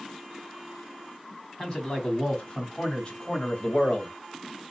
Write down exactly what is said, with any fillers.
Hunted like a wolf from corner to corner of the world.